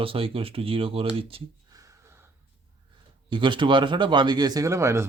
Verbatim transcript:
বারোশো equals to zero করে দিচ্ছি, ইকুয়ালস টু বারোশোটা বাঁ দিকে এসে গেলে মাইনাস